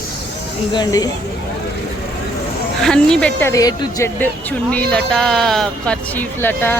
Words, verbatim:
ఇదిగోండి అన్నీ పెట్టారు, ఏ టు జెడ్. చున్నీలట, కర్చీఫ్లట,